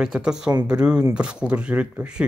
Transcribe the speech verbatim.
Айтады, соны біреуін дұрыс қылдырып жібереді. Вообще